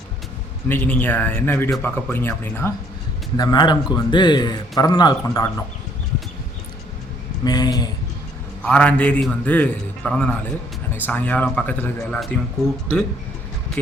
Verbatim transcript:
இன்றைக்கி நீங்கள் என்ன வீடியோ பார்க்க போகிறீங்க அப்படின்னா, இந்த மேடம்க்கு வந்து பிறந்தநாள் கொண்டாடணும். மே ஆறாம் தேதி வந்து பிறந்தநாள். அன்றைக்கி சாயங்காலம் பக்கத்தில் இருக்கிற எல்லாத்தையும் கூப்பிட்டு